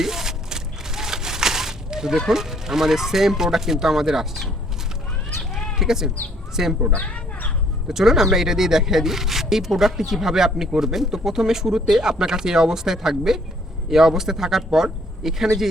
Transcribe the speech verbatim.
তো দেখুন আমাদের সেম প্রোডাক্ট কিন্তু আমাদের আসছে, ঠিক আছে, সেম প্রোডাক্ট। তো চলুন আমরা এটা দিয়ে দেখিয়ে দিই এই প্রোডাক্টটি কীভাবে আপনি করবেন। তো প্রথমে শুরুতে আপনার কাছে এই অবস্থায় থাকবে, এই অবস্থায় থাকার পর এখানে যে